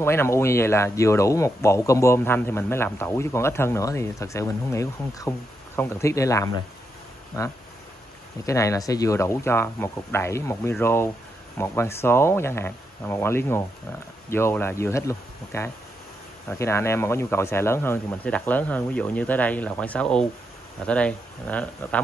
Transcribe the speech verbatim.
Mấy năm u như vậy là vừa đủ một bộ combo âm thanh thì mình mới làm tủ, chứ còn ít hơn nữa thì thật sự mình không nghĩ không không không cần thiết để làm rồi. Đó. Thì cái này là sẽ vừa đủ cho một cục đẩy, một micro, một van số chẳng hạn, một quản lý nguồn. Đó. Vô là vừa hết luôn một cái. Rồi khi nào anh em mà có nhu cầu xài lớn hơn thì mình sẽ đặt lớn hơn, ví dụ như tới đây là khoảng sáu u, rồi tới đây đó, tám